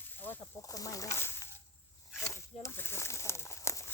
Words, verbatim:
เอาไว้ถ้าปกต้นไม้ด้วยก็จะเกี่ยวลงไปปกต้นไม้